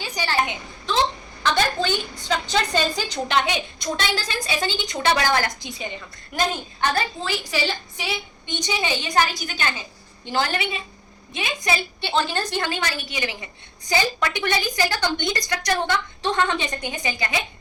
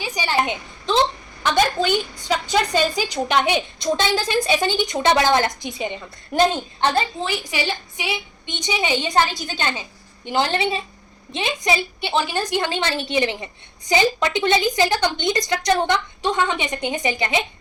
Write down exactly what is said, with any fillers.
Cell आया है, तो अगर कोई स्ट्रक्चर सेल से छोटा है, छोटा इन द सेंस ऐसा नहीं कि छोटा बड़ा वाला चीज कह रहे हैं हम, नहीं, अगर कोई सेल से पीछे है, ये सारी चीजें क्या है, ये नॉन लिविंग है, ये सेल के ऑर्गेनल्स भी हम नहीं मानेंगे कि ये लिविंग है। सेल पर्टिकुलरली सेल का कंप्लीट स्ट्रक्चर होगा तो हाँ हम कह सकते हैं सेल क्या है,